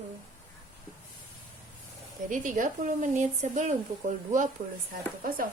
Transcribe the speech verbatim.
Jadi tiga puluh menit sebelum pukul dua puluh satu nol nol